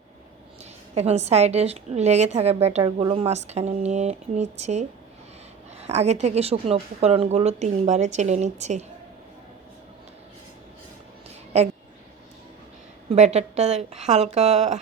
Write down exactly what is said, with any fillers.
এখন সাইডে লেগে থাকা ব্যাটারগুলো মাঝখানে নিয়ে নিচ্ছি। আগে থেকে শুকনো উপকরণগুলো তিনবারে চেলে নিচ্ছি। এক ব্যাটারটা হালকা